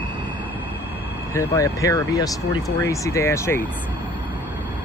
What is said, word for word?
Hit by a pair of E S forty-four A C eights.